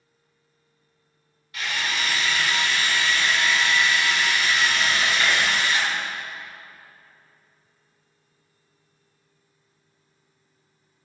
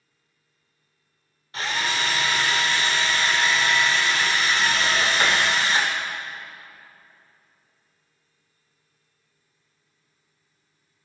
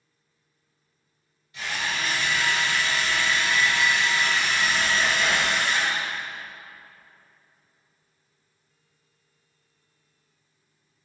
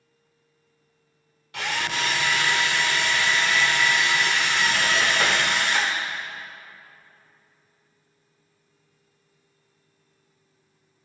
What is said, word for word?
(no speech)